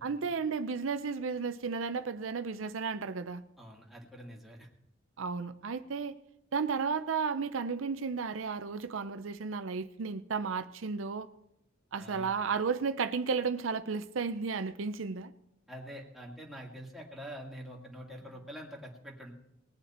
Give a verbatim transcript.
అంతే అండి. Business is business. చిన్నదైనా, పెద్దదైనా బిజినెస్ అనే అంటారు కదా! అవును. అది కూడా నిజమే. అవును. అయితే దాని తర్వాత మీకనిపించిందా? అరే! ఆ రోజు కన్వర్జేషన్ నా లైఫ్‌ని ఇంత మార్చిందో, అసలా ఆ! ఆ రోజు నేను కటింగ్‌కెళ్ళడం చాలా ప్లస్ అయింది అనిపించిందా? అదే. అంటే నాకు తెలిసి అక్కడ నేను ఒక రూ. నూట ఇరవై ఎంతో ఖర్చు పెట్టుంటా.